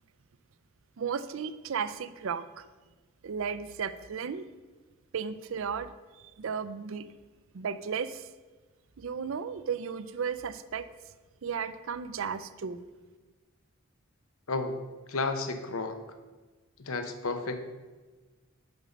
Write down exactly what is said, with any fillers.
Mostly classic rock. Led Zeppelin, Pink Floyd, the Be- Beatles. You know, the usual suspects. He had come jazz too. Oh, classic rock. That's perfect.